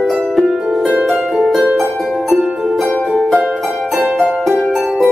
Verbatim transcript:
(no speech)